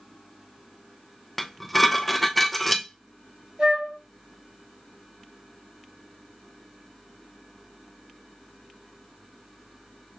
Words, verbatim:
(no speech)